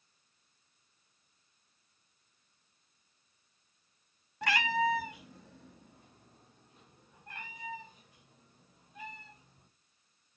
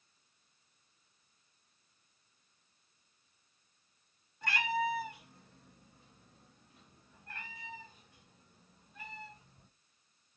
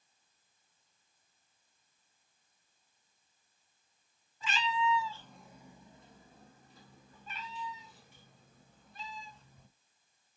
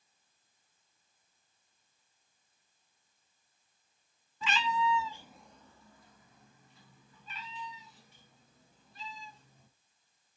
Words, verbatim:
(no speech)